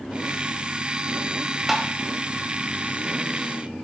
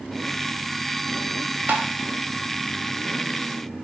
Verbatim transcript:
(no speech)